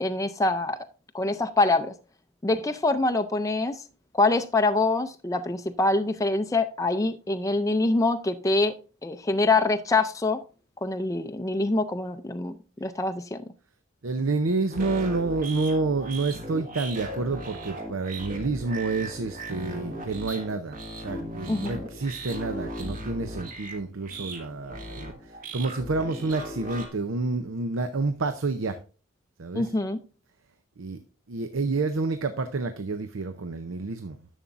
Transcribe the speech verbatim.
en esa, con esas palabras. ¿De qué forma lo pones? ¿Cuál es para vos la principal diferencia ahí en el nihilismo que te eh, genera rechazo con el nihilismo, como lo, lo estabas diciendo? El nihilismo no, no, no estoy tan de acuerdo, porque para el nihilismo es este, que no hay nada, o sea, uh-huh. no existe nada, que no tiene sentido incluso la, como si fuéramos un accidente, un, una, un paso y ya, ¿sabes? Uh-huh. Y, y, y es la única parte en la que yo difiero con el nihilismo.